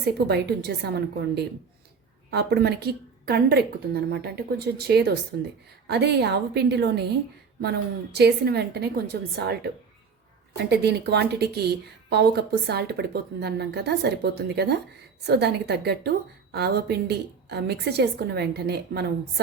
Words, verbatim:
సేపు బయట ఉంచేసామనుకోండి, అప్పుడు మనకి కండ్ర ఎక్కుతుంది అనమాట, అంటే కొంచెం చేదు వస్తుంది. అదే ఈ ఆవు పిండిలోనే మనం చేసిన వెంటనే కొంచెం సాల్ట్, అంటే దీని క్వాంటిటీకి పావు కప్పు సాల్ట్ పడిపోతుంది అన్నాం కదా, సరిపోతుంది కదా. సో దానికి తగ్గట్టు ఆవపిండి మిక్స్ చేసుకున్న వెంటనే మనం